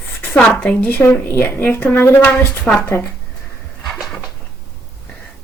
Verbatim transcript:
w czwartek. Dzisiaj, jak to nagrywam, jest czwartek.